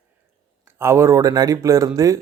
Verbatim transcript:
அவரோட நடிப்பில் இருந்து